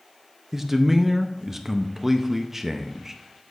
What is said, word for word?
His demeanor is completely changed.